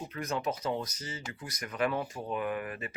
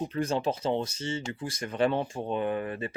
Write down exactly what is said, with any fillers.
beaucoup plus important aussi. Du coup, c'est vraiment pour euh, des